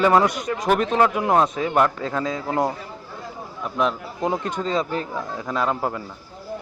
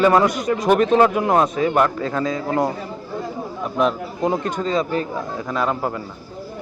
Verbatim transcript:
মানুষ ছবি তোলার জন্য আসে, বাট এখানে কোনো আপনার কোনো কিছুতেই আপনি এখানে আরাম পাবেন না।